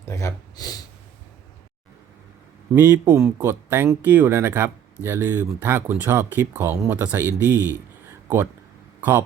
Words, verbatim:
นะครับมีปุ่มกด thank you แล้วนะครับอย่าลืมถ้าคุณชอบคลิปของมอเตอร์ไซค์อินดี้กดขอบ